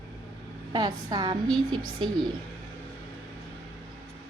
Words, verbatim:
แปด สาม ยี่สิบสี่